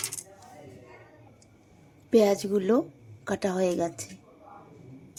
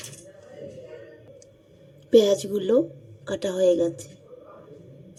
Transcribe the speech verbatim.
পেঁয়াজগুলো কাটা হয়ে গেছে।